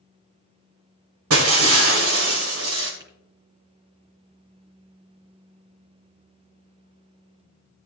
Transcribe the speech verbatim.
(no speech)